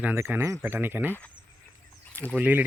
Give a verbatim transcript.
అందుకనే పెట్టడానికనే ఇప్పుడు నీళ్ళు